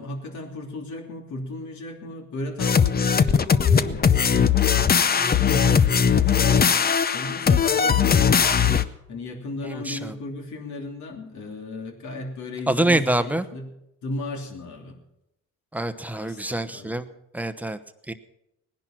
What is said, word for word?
hakikaten kurtulacak mı, kurtulmayacak mı? Böyle tartışmalar. Hani yakın dönem bilim kurgu filmlerinden e, gayet böyle... Adı neydi abi? The Martian abi. Evet abi, güzel film. Evet evet.